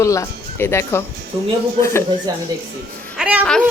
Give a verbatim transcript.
এই দেখো তুমিও প্রচুর খাইছো আমি দেখছি। আরে আপু